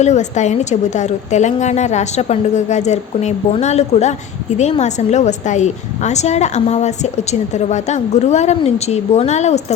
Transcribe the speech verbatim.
వస్తాయని చెబుతారు. తెలంగాణ రాష్ట్ర పండుగగా జరుపుకునే బోనాలు కూడా ఇదే మాసంలో వస్తాయి. ఆషాఢ అమావాస్య వచ్చిన తరువాత గురువారం నుంచి బోనాల ఉత్సవం